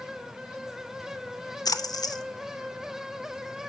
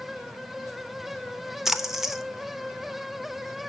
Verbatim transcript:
(no speech)